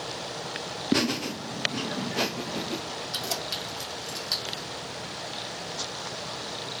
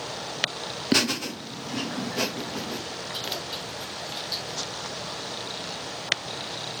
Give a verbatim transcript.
(no speech)